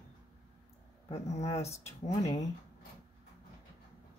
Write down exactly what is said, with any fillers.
but in the last twenty,